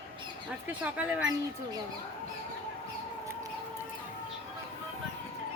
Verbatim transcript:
আজকে সকালে বানিয়েছো বাবা।